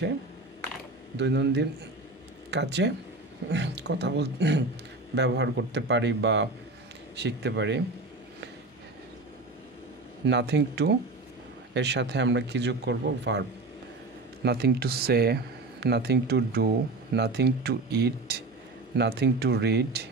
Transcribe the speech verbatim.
দৈনন্দিন কাজে কথা বল ব্যবহার করতে পারি বা শিখতে পারি। নাথিং টু এর সাথে আমরা কি যোগ করব? Verb. Nothing to say, nothing to do, nothing to it, nothing to read,